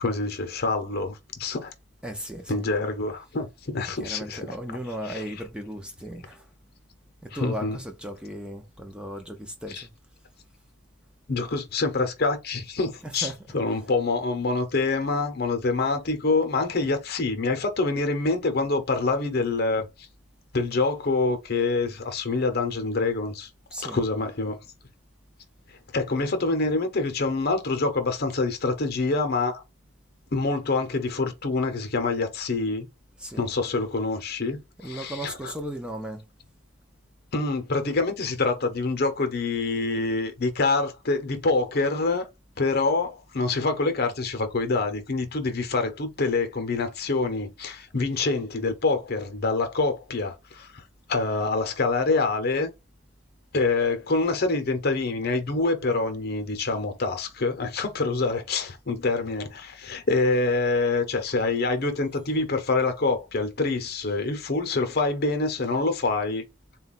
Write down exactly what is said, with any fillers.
come si dice, sciallo, Eh sì, in sì, gergo. chiaramente ognuno ha i propri gusti. E tu a Mhm. cosa giochi quando giochi stesso? Gioco s- sempre a scacchi, sono un po' mo- monotema, monotematico, ma anche Yahtzee. Mi hai fatto venire in mente quando parlavi del, del gioco che assomiglia a Dungeons Dragons. Sì, Scusa, ma io... Ecco, mi hai fatto venire in mente che c'è un altro gioco abbastanza di strategia, ma molto anche di fortuna, che si chiama Yahtzee. sì. Non so se lo conosci. Lo conosco solo di nome. Mm, praticamente si tratta di un gioco di, di carte, di poker, però non si fa con le carte, si fa con i dadi. Quindi tu devi fare tutte le combinazioni vincenti del poker, dalla coppia, eh, alla scala reale, eh, con una serie di tentativi. Ne hai due per ogni, diciamo, task, ecco, per usare un termine. Eh, cioè, se hai, hai due tentativi per fare la coppia, il tris, il full, se lo fai bene, se non lo fai